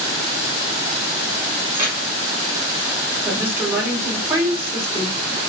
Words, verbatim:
So Mister Luddington praised the sleep